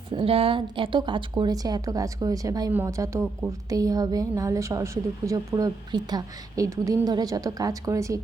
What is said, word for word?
নার্সরা এত কাজ করেছে এত কাজ করেছে ভাই মজা তো করতেই হবে, নাহলে সরস্বতী পুজো পুরো বৃথা। এই দুদিন ধরে যত কাজ করেছি